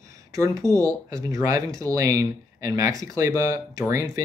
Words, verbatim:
Jordan Poole has been driving to the lane, and Maxi Kleber, Dorian Finney,